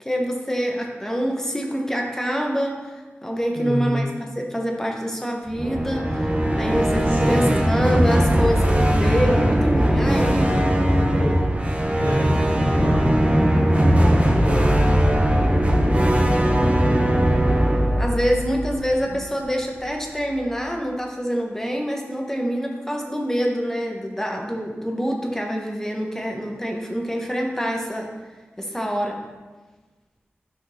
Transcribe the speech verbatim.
Que aí você é um ciclo que acaba, alguém que não vai mais Uhum. fazer, fazer parte da sua vida, aí você fica pensando nas coisas que perdeu, é muito ruim. Ai, horrível. Às vezes, muitas vezes a pessoa deixa até de terminar, não tá fazendo bem, mas não termina por causa do medo, né? Do, da- do, do luto que ela vai viver, não quer, não tem, não quer enfrentar essa, essa hora.